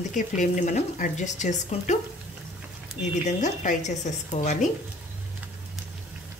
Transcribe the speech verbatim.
అందుకే ఫ్లేమ్ని మనం అడ్జస్ట్ చేసుకుంటూ ఈ విధంగా ఫ్రై చేసేసుకోవాలి.